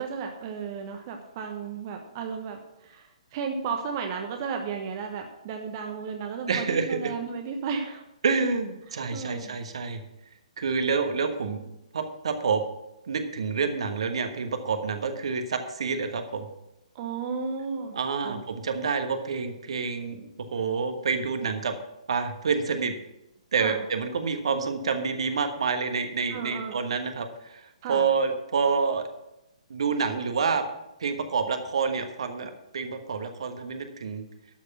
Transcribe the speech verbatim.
ก็จะแบบเออเนาะแบบฟังแบบอารมณ์แบบเพลงป๊อปสมัยนั้นมันก็จะแบบอย่างเงี้ยแหละแบบดังๆวงดังๆก็จะ Body Thailand ทเวนตี้ไฟว์ ใชเออ ่ๆๆๆคือแล้วแล้วผมถ้าถ้าผมนึกถึงเรื่องหนังแล้วเนี่ยเพลงประกอบหนังก็คือ Succeed อะครับผม อ๋ออาผค่ะมจำได้เลยว่าเพลงเพลงโอ้โฮไปดูหนังกับอาเพื่อนสนิทแต่ค่ะแต่มันก็มีความทรงจำดีๆมากมายเลยในในเอในตออนนั้นนะครับพๆค่ะอพอดูหนังหรือว่าเพลงประกอบละครเนี่ยฟังอะเพลงประกอบละครทำให้นึกถึง